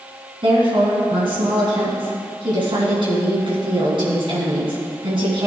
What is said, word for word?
Therefore, on small attempts, he decided to leave the field to his enemies, and to carry